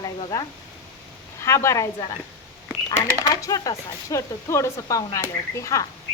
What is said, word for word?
बघा हा बरा आहे जरा आणि हा छोटासा छोट थोडंसं पाहून आल्यावरती हा